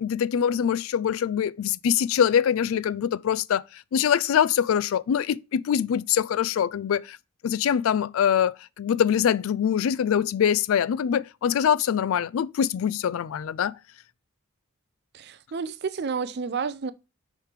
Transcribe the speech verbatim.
И ты таким образом можешь еще больше как бы взбесить человека, нежели как будто просто, ну, человек сказал: "Всё хорошо". Ну и и пусть будет всё хорошо. Как бы зачем там, э, как будто влезать в другую жизнь, когда у тебя есть своя? Ну, как бы он сказал: "Всё нормально". Ну, пусть будет всё нормально, да? Ну, действительно, очень важно